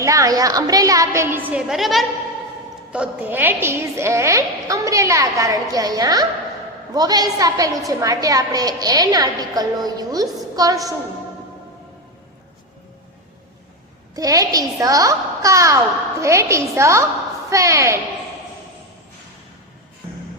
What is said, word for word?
અહીંયા અમ્બ્રેલા આપેલી છે, બરાબર. તો ધેટ ઇઝ એન અમ્બ્રેલા, કારણ કે અહીંયા વોવેલ્સ આપેલું છે માટે આપણે એન આર્ટિકલનો યુઝ કરશું. That is a cow, that is a fan.